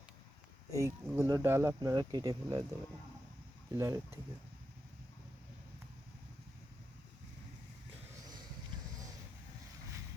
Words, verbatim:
এইগুলো ডাল আপনারা কেটে ফেলে দেবেন পিলারের থেকে।